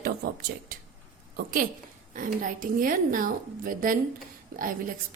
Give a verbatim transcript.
of object. Okay, I am writing here now. Then I will explain.